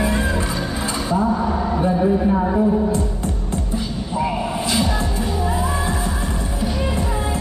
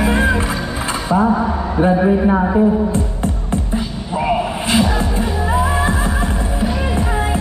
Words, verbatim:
Pa, graduate na ako.